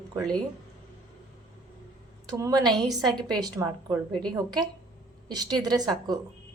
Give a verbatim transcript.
ಮಾಡ್ಕೊಳ್ಳಿ. ತುಂಬ ನೈಸಾಗಿ paste ಮಾಡ್ಕೊಳ್ಬೇಡಿ. Okay, ಇಷ್ಟಿದ್ರೆ ಸಾಕು.